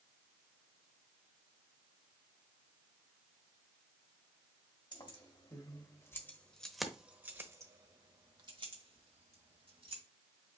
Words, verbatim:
Mhm.